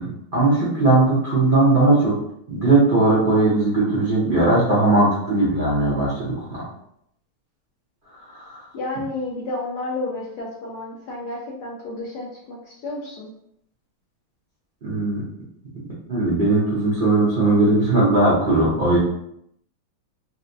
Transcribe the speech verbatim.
Ama şu planda turdan daha çok direkt olarak oraya bizi götürecek bir araç daha mantıklı gibi gelmeye başladı kulağa. Yani bir de onlarla uğraşacağız falan. Sen gerçekten tur dışına çıkmak istiyor musun? Hmm, Yani benim tuzum sanırım sana göre biraz daha kuru. O